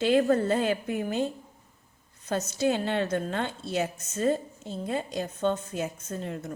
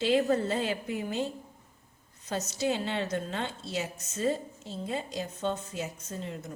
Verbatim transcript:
டேபிளில் எப்பயுமே ஃபஸ்ட்டு என்ன எழுதணும்னா எக்ஸு, இங்கே எஃப் ஆஃப் எக்ஸுன்னு எழுதணும்.